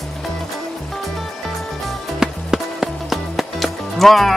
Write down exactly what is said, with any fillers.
Wow.